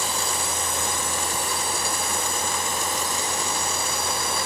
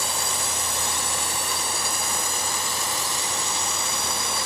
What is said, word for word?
(no speech)